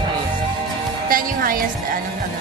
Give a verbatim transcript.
Ten yung highest, anong ano?